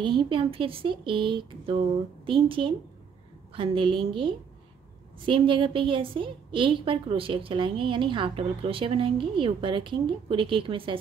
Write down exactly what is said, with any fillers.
यहीं पे हम फिर से एक दो तीन चेन फंदे लेंगे, सेम जगह पे ही ऐसे एक बार क्रोशिया चलाएंगे यानी हाफ डबल क्रोशिया बनाएंगे, ये ऊपर रखेंगे, पूरे केक में